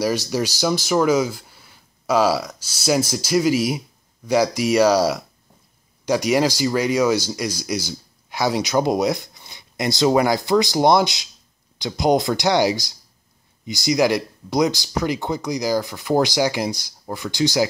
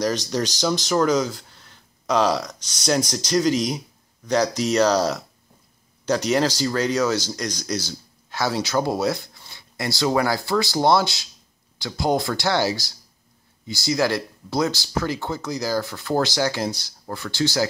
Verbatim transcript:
There's there's some sort of uh, sensitivity that the uh, that the N F C radio is is is having trouble with, and so when I first launch to pull for tags, you see that it blips pretty quickly there for four seconds or for two seconds.